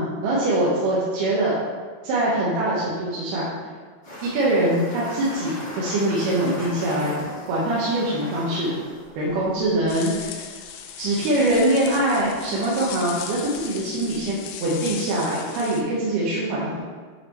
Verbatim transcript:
而且我我觉得在很大的程度之上，一个人他自己的心理先冷静下来，管他是用什么方式，人工智能、纸片人恋爱，什么都好，只要他自己的心理先稳定下来，他有一个自己的舒缓